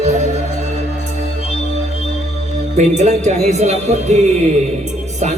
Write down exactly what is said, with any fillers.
เป็นกำลังใจให้สำหรับคนที่